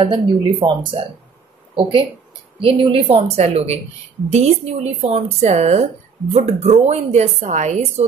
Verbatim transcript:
the newly formed cell. Okay, ये newly formed cell हो गई. These newly formed cell would grow in their size so